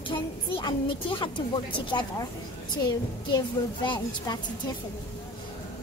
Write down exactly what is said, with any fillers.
Kenzie and Nikki had to work together to give revenge back to Tiffany.